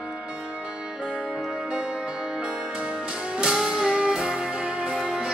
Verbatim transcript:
(no speech)